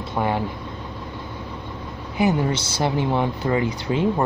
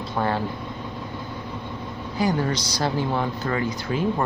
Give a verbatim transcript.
plan. And there's seventy-one thirty-three.